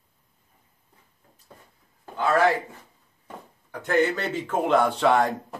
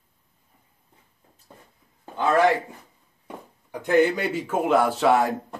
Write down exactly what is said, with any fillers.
All right. I'll tell you, it may be cold outside.